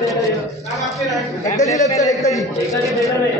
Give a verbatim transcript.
एकता जी left side, एकता जी।